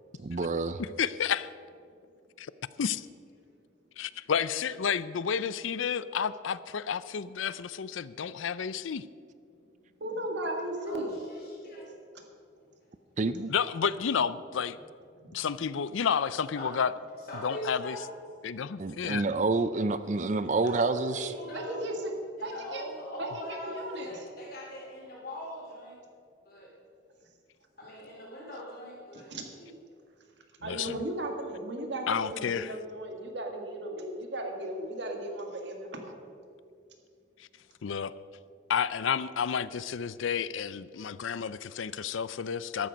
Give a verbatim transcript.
Bruh. Like, like the way this heat is, I I pray, I feel bad for the folks that don't have A C. Who don't got A C? People? No, but you know, like some people, you know, like some people got don't have A C. They don't. Yeah. In the old, in, the, in them old houses. Listen, when you got the, when you got the I don't care. You gotta get them. You gotta get. You gotta get one for everybody. Look, I and I'm I'm like this to this day, and my grandmother can thank herself for this. God